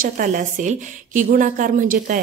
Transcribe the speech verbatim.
लक्षात आलं असेल की गुणाकार म्हणजे काय